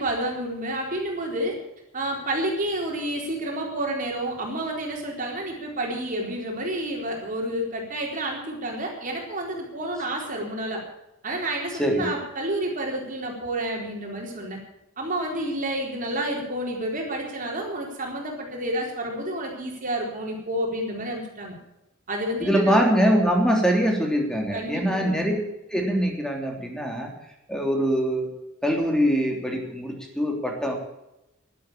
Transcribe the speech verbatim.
அதாங்க உண்மை. அப்டின்னும்போது, அ பள்ளிக்கு ஒரு சீக்கிரமா போற நேரம். அம்மா வந்து என்ன சொல்ட்டாங்கன்னா, "நீ போய் படி" அப்டின்ற மாரி வ ஒரு கட்டாயத்துல அனுப்பிச்சு விட்டாங்க. எனக்கும் வந்து அது போணும்னு ஆசை ரொம்ப நாளா. ஆனா நான் என்ன சொன்னேன்னா, சரிங்க. "கல்லூரி பருவத்துல நான் போறேன்" அப்டின்ற மாரி சொன்னேன். அம்மா வந்து, "இல்ல இது நல்லா இருக்கும். நீ இப்பவே படிச்சனா தான் உனக்கு சம்மந்தப்பட்டது ஏதாச்சும் வரும்போது உனக்கு ஈஸியா இருக்கும். நீ போ" அப்டின்ற மாரி அனுப்பிச்சுட்டாங்க. அது வந்து இதுல என்னோட பாருங்க, உங்க அம்மா சரியா சொல்லியிருக்காங்க. ஏன்னா கண்டிப்பா. நெறைய பேர் என்ன நெனைக்கிறாங்க அப்டின்னா, அ ஒரு கல்லூரி படிப்பு முடிச்சுட்டு ஒரு பட்டம்